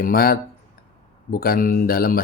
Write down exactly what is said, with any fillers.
Kalimat bukan dalam